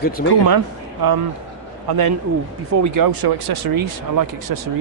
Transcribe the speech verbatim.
Good to meet you. Cool, man. Um, and then, ooh, before we go, so accessories. I like accessories.